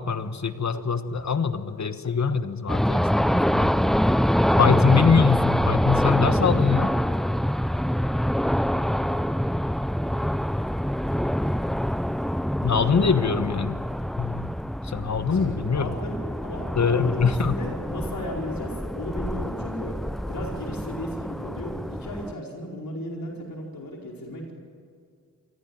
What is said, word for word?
Pardon, C plus plus'da almadın mı? Dev C görmediniz mi? Python bilmiyor musun? Python sen ders aldın ya. Aldın diye biliyorum yani. Sen aldın mı bilmiyorum. Öğrenmedim. Nasıl ayarlayacağız? Biraz giriş seviyesi. İki ay içerisinde bunları yeniden tepe noktalara getirmek